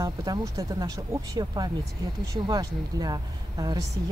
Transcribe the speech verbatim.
потому что это наша общая память, и это очень важно для россиян.